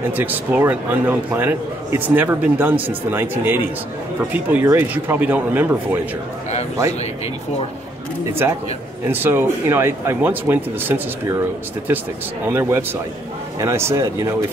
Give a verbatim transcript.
and to explore an unknown planet. It's never been done since the nineteen eighties. For people your age, you probably don't remember Voyager, I was right? Like eighty-four. Exactly. Yeah. And so, you know, I, I once went to the Census Bureau statistics on their website, and I said, you know, if